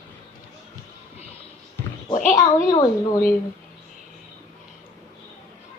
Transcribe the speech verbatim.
O eh, ako yun, lol.